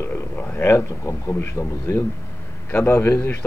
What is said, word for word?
reto, como, como estamos indo, cada vez está